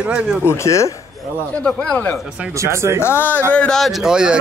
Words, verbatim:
Vai ver o quê? O quê? Você andou com ela, Léo? Eu sangue do tipo cara. Ah, é verdade. Olha.